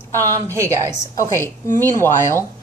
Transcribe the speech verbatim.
Um, hey guys. Okay, meanwhile,